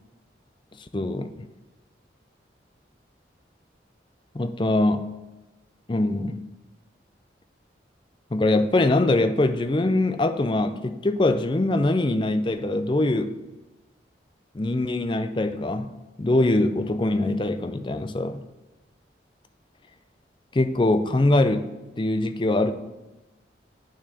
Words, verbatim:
そう。また、うん。だからやっぱりなんだろう、やっぱり自分、あとまあ結局は自分が何になりたいか、どういう人間になりたいか、どういう男になりたいかみたいなさ、結構考えるっていう時期はある